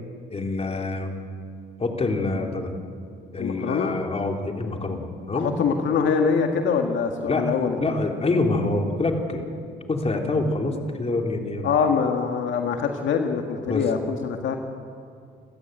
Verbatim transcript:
ال- حط ال بتاع ده، ال- المكرونه. اه المكرونه تمام. احط المكرونه وهي نيه كده ولا اسلقها لا الاول؟ لا ايوه، ما هو قلت لك تكون سلقتها وخلصت كده يعني. اه، ما ما خدتش بالي انك قلت لي بس اكون سلقتها.